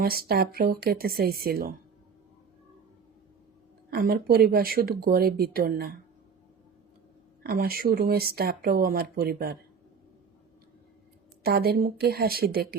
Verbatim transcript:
আমার স্টাফরাও খেতে চাইছিল। আমার পরিবার শুধু ঘরের ভিতর না, আমার শোরুমের স্টাফরাও আমার পরিবার। তাদের মুখে হাসি দেখলে